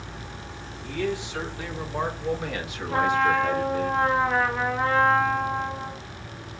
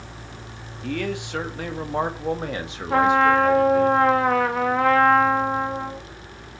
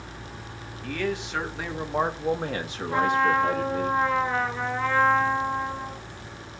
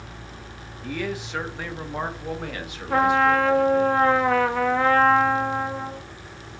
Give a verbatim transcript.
He is certainly a remarkable man, Sir Leicester had admitted.